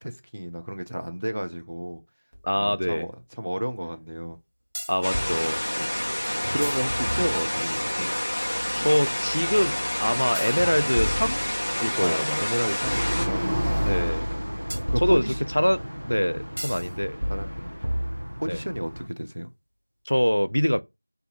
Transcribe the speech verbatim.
멀티태스킹이나 그런 게 잘 안 돼가지고 아, 어, 참, 네. 어- 참 어려운 것 같네요. 아, 맞아요. 그러면 대체 저 지금 아마 에메랄드 삼 있을 거예요. 에메랄드 삼입니까? 네. 그 저도 그렇게 포지션 잘한 네, 편 아닌데. 잘한 편이죠. 네. 포지션이 어떻게 되세요? 저 미드갑